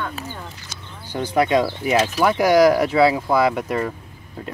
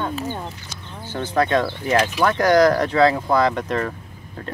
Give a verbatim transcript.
So it's like a, yeah, it's like a, a dragonfly, but they're